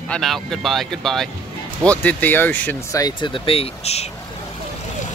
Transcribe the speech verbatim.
I'm out. Goodbye, goodbye. What did the ocean say to the beach?